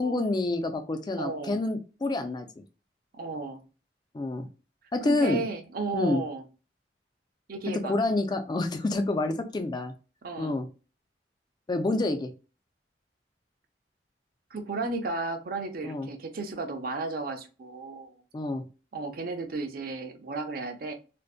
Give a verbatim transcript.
송곳니가 밖으로 튀어나오고 어. 걔는 뿔이 안 나지. 어. 어. 하여튼 근데 어. 음. 하여튼 고라니가 어 자꾸 말이 섞인다. 어. 어. 왜 먼저 얘기해. 그 고라니가 고라니도 이렇게 어. 개체수가 너무 많아져가지고 어. 어 걔네들도 이제 뭐라 그래야 돼?